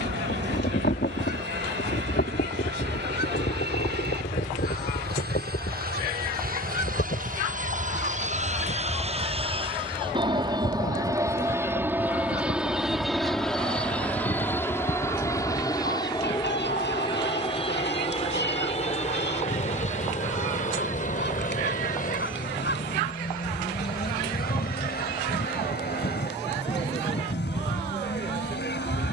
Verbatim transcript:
(no speech)